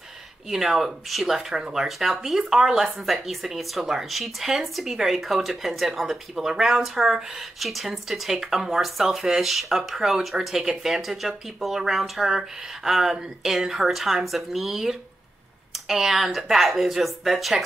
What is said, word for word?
you know, she left her in the lurch. Now, these are lessons that Issa needs to learn. She tends to be very codependent on the people around her. She tends to take a more selfish approach or take advantage of people around her um, in her times of need. And that is just, that checks